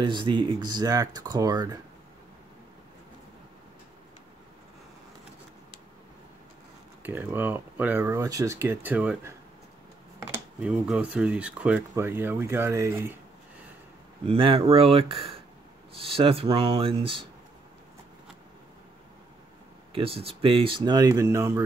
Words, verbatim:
is the exact cord. Okay, well, whatever, let's just get to it. I mean, we'll go through these quick, but yeah, we got a Matt Relic, Seth Rollins. Guess it's base, not even numbered.